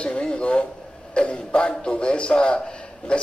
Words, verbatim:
recibido el impacto de esa